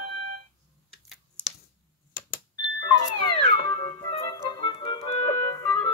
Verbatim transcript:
(no speech)